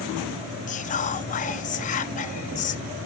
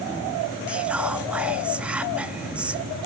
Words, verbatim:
It always happens.